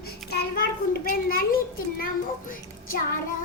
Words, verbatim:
తలవాడుకుంటూ పోయిందని తిన్నాము. చాలా